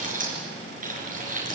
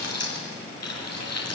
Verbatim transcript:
(no speech)